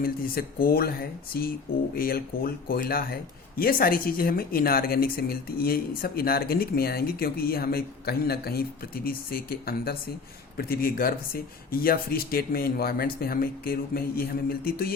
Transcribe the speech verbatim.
मिलती है, जैसे कोल है, सी ओ ए एल कोल, कोयला है, ये सारी चीज़ें हमें इनऑर्गेनिक से मिलती, ये सब इनऑर्गेनिक में आएंगी क्योंकि ये हमें कहीं ना कहीं पृथ्वी से के अंदर से, पृथ्वी के गर्भ से या फ्री स्टेट में, इन्वायरमेंट्स में हमें के रूप में ये हमें मिलती। तो ये